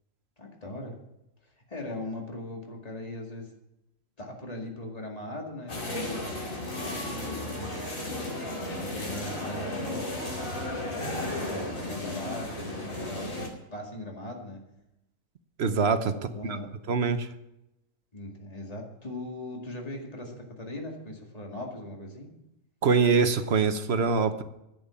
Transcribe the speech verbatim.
Ah, que da hora. Era uma pro, pro cara aí, às vezes, tá por ali pelo Gramado, né? Passa em Gramado, né? Exato, to- Então, totalmente. ent- exato. Tu, tu já veio aqui pra Santa Catarina? Conheceu Florianópolis, alguma coisa assim? Conheço, conheço Florianópolis.